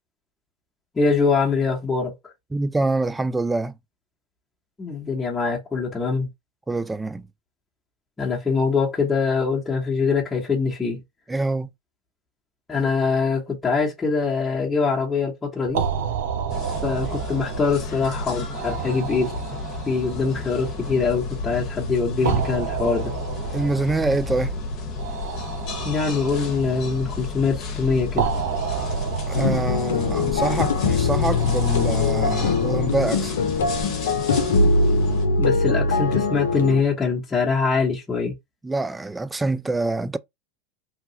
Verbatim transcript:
إيه يا جو، عامل ايه؟ اخبارك؟ كله تمام الحمد لله. الدنيا معاك كله تمام. كله تمام. انا في موضوع كده قلت ما فيش غيرك هيفيدني فيه. ايه هو؟ انا كنت عايز كده اجيب عربية الفترة دي، فكنت محتار الصراحة ومش عارف اجيب ايه. في قدامي خيارات كتيرة اوي، كنت عايز حد يوجهني كده الحوار ده. الميزانية ايه طيب؟ يعني قول من خمسمية ل ستمية كده. آه، انصحك انصحك بال بالهونداي اكسنت. بس الاكسنت سمعت ان هي كانت سعرها عالي شوية. لا الاكسنت، آه،